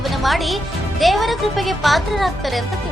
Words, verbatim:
ಮಾಡಿ ದೇವರ ಕೃಪೆಗೆ ಪಾತ್ರರಾಗ್ತಾರೆ ಅಂತ